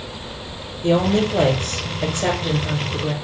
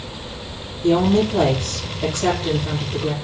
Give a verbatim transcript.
The only place, except in front of the ground.